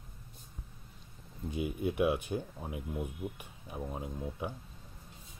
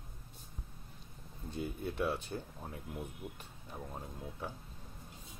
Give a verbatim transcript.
যে এটা আছে অনেক মজবুত এবং অনেক মোটা।